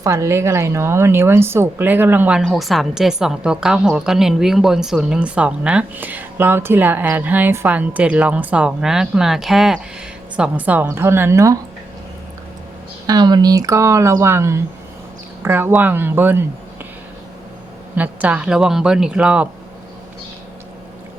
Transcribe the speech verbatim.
ฟันเลขอะไรเนาะวันนี้วันศุกร์เลขกำลังวันหก สาม เจ็ด สองตัวเก้าหกแล้วก็เน้นวิ่งบนศูนย์ หนึ่ง สองนะรอบที่แล้วแอดให้ฟันเจ็ดลองสองนะมาแค่สอง สองเท่านั้นเนาะอ่าวันนี้ก็ระวังระวังเบิ้ลนะจ๊ะระวังเบิ้ลอีกรอบ